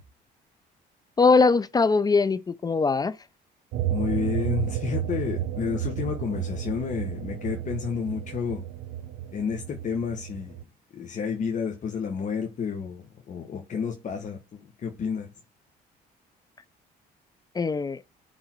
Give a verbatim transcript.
Hola Gustavo, bien, ¿y tú cómo vas? Muy bien. Fíjate, de nuestra última conversación me, me quedé pensando mucho en este tema, si, si hay vida después de la muerte o, o, o qué nos pasa. ¿Tú qué opinas?